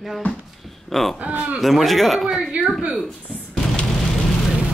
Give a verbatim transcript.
No. Oh. Um, then what'd you got? I wear your boots.